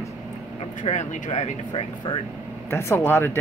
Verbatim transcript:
I'm currently driving to Frankfurt. That's a lot of